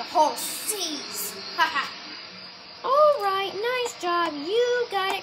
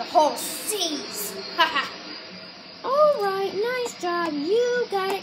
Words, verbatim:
The whole seas. Haha. All right, nice job. You got it.